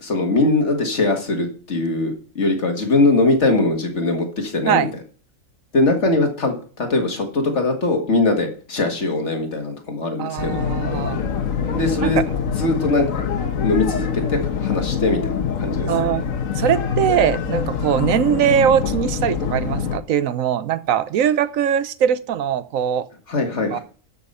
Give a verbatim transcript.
そのみんなでシェアするっていうよりかは自分の飲みたいものを自分で持ってきてねみたいな、はい、で中にはた例えばショットとかだとみんなでシェアしようねみたいなのとかもあるんですけど、でそれでずっとなんか飲み続けて話してみたいな感じです。それってなんかこう年齢を気にしたりとかありますかっていうのも、なんか留学してる人のこう、はいはい、